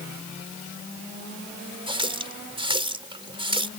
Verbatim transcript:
(no speech)